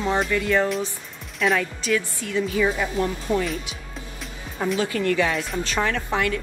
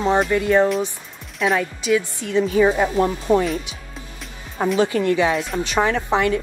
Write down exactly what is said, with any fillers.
more videos, and I did see them here at one point. I'm looking, you guys. I'm trying to find it